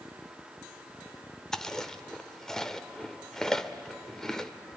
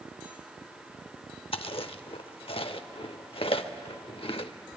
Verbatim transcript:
(no speech)